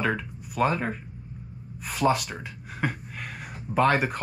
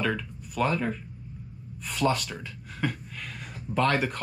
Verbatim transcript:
fluttered, fluttered, flustered by the